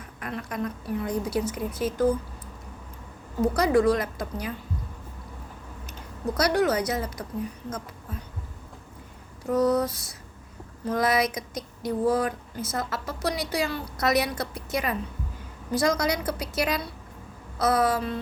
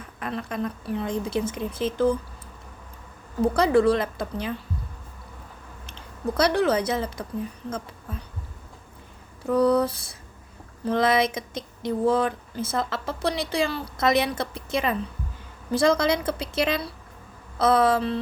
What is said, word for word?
anak-anak yang lagi bikin skripsi itu buka dulu laptopnya, buka dulu aja laptopnya, nggak apa-apa. Terus mulai ketik di Word, misal apapun itu yang kalian kepikiran. Misal kalian kepikiran um,